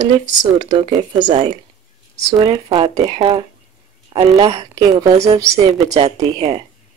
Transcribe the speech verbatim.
मुख्तलिफ सूरतों के फ़ज़ाइल। सूरह फातिहा अल्लाह के ग़ज़ब से बचाती है।